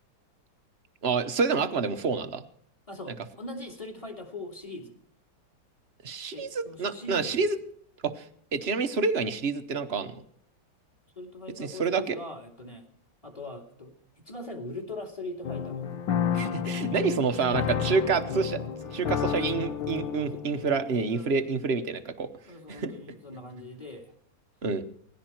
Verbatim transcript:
あ、それでもあくまでもフォーなんだ。あ、なんか、そう。同じストリートファイターフォーシリーズ。シリーズ、その初な、な、シリーズ、心者。あ、え、ちなみにそれ以外にシリーズってなんかあんの？ストリートファイ別にターフォーシそれだけ？リーズは、えっとね、あとは、えっと一番最後、ウルトラストリートファイター。何そのさ、なんか中華通社、中華ソシャゲイン、イン、インインフラ、えインフレ、インフレみたいな、なんかこそうそうそう、そんな感じで、う。うん。